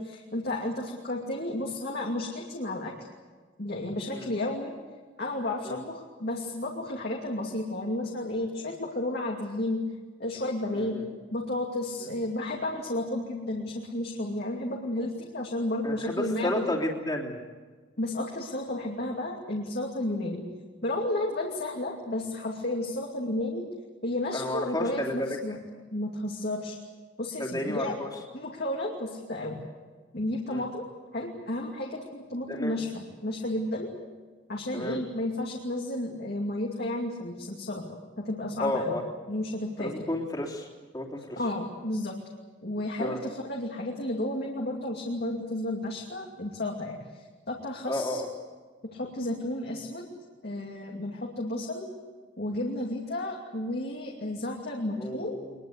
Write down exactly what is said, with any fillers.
انت انت فكرتني. بص انا مشكلتي مع الاكل يعني بشكل مم. يومي، انا ما بعرفش مم. اطبخ، بس بطبخ الحاجات البسيطه، يعني مثلا ايه شويه مكرونه عاديين، شويه بانيه، مم. بطاطس. إيه، بحب اعمل سلطات جدا بشكل مش طبيعي، بحب اكل هيلثي عشان برضو انا بحب مشاكل السلطة المعده. جدا. بس اكتر سلطه بحبها بقى السلطه اليوناني، برغم انها تبان سهله، بس حرفيا السلطه اليوناني هي انا ناشفه ما اعرفهاش، وطريه في خلي نفس الوقت. بالك. ما تهزرش. بص يا سيدي، صدقيني ما هي اعرفهاش. مكونات بسيطه قوي. بنجيب مم. طماطم. حلو، اهم حاجه تكون الطماطم تمام. ناشفه ناشفه جدا، عشان ايه تمام. ما ينفعش تنزل آه، ميتها يعني في ال- في السلطه، هتبقى صعبه اه قوي اه، ومش فلازم هتتاكل. تكون فريش، طماطم فريش. اه بالظبط. وحاول تمام. تخرج الحاجات اللي جوه منها برضو علشان برضو تفضل ناشفه السلطه يعني. تقطع اه اه خس، اه. بتحط زيتون اسود، آه، بنحط بصل وجبنه فيتا وزعتر مطحون. اوه.